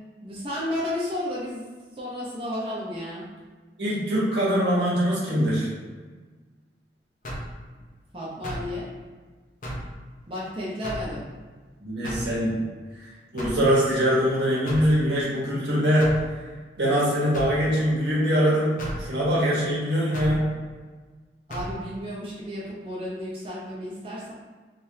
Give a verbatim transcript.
Sen bana bir sor da biz sonrasına bakalım ya. İlk Türk kadın romancımız kimdir? Fatma diye. Bak teklemedim. Ne sen? Uluslararası ticaret olmadan emindir. Güneş bu kültürde. Ben aslında daha geçeyim, büyüğüm diye aradım. Şuna bak, her şeyi biliyorsun ya. Abi bilmiyormuş gibi yapıp moralini yükseltmemi istersen.